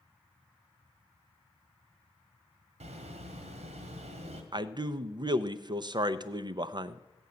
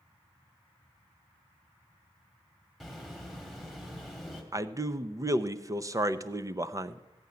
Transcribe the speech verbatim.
I do really feel sorry to leave you behind.